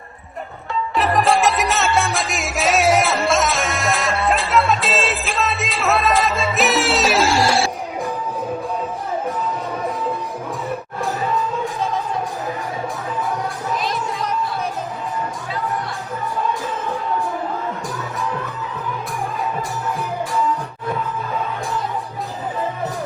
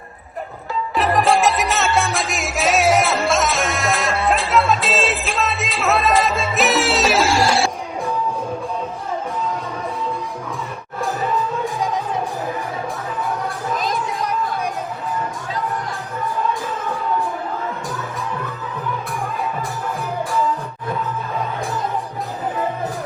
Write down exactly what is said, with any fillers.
(no speech)